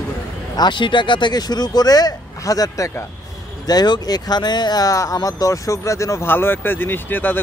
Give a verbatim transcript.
আশি টাকা থেকে শুরু করে হাজার টাকা। যাই হোক, এখানে আমার দর্শকরা যেন ভালো একটা জিনিস নিয়ে তাদের